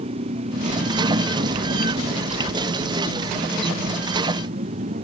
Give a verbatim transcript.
(no speech)